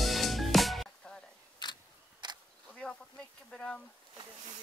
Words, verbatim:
Och vi har fått mycket beröm för det vi